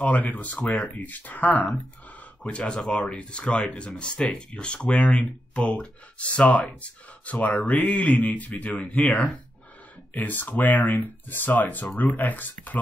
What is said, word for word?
all I did was square each term, which, as I've already described, is a mistake. You're squaring both sides. So what I really need to be doing here is squaring the sides. So root x plus